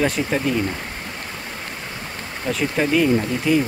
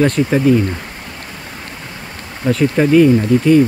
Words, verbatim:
La cittadina, la cittadina di Tivoli.